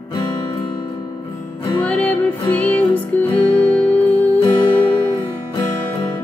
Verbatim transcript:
Whatever feels good.